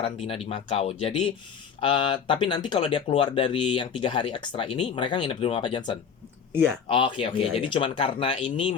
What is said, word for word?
karantina di Macau. Jadi uh, tapi nanti kalau dia keluar dari yang tiga hari ekstra ini, mereka nginep di rumah Pak Johnson. Iya. Oke okay, oke. Okay. Iya, Jadi iya. cuman karena ini